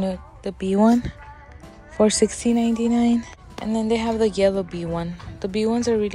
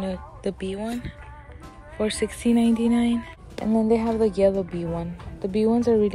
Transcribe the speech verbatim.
The, the B one for sixteen ninety-nine. And then they have the yellow B one. The B ones are really